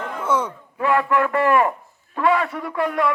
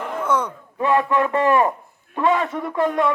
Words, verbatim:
দোয়া করবো, দোয়া শুধু করলে